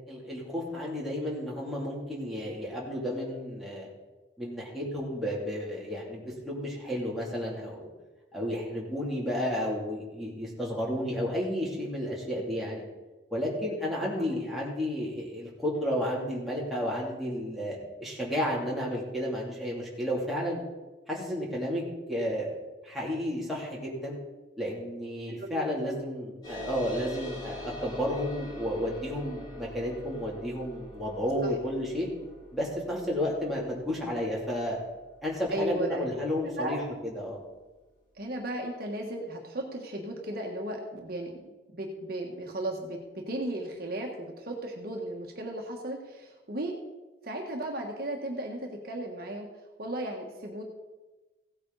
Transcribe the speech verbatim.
ال الخوف عندي دايمًا إن هُم ممكن ي يقابلوا ده من من ناحيتهم ب ب يعني بأسلوب مش حلو مثلًا أو أو يحرجوني بقى أو ي يستصغروني أو أي شيء من الأشياء دي يعني، ولكن أنا عندي عندي القدرة وعندي المَلِكة وعندي ال الشجاعة إن أنا أعمل كده، ما عنديش أي مشكلة، وفعلًا حاسس إن كلامِك حقيقي صح جدًا، لإني حلو فعلًا جدًا. لازم آه، لازم أ أكبّرهم و وأدّيهم مكانتهم وأدّيهم وضعهم صح. وكل شيء، بس في نفس الوقت ما ما تجوش عليَّ، فأنسب حاجة إن أنا أيوه، أقولها لهم هنا بقى صريحة كده آه. هنا بقى أنت لازم هتحط الحدود كده اللي هو ب يعني بت ب ب خلاص بت بتنهي الخلاف وبتحط حدود للمشكلة اللي حصلت، وساعتها بقى بعد كده تبدأ إن أنت تتكلم معاهم، والله يعني سيبوني